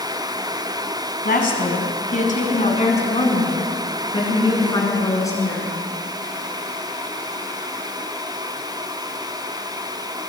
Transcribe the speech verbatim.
Lastly, he had taken Albert's willingly, but he knew to find the Lord's mirror.